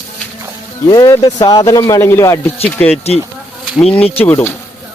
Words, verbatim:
ഏത് സാധനം വേണമെങ്കിലും അടിച്ച് കയറ്റി മിന്നിച്ച് വിടും.